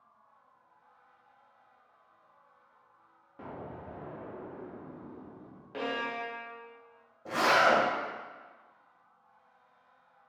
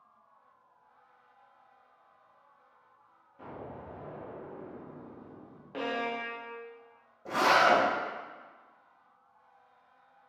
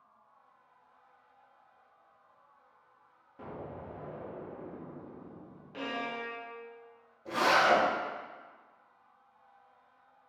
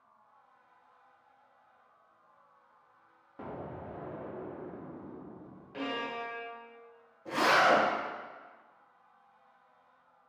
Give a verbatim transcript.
(no speech)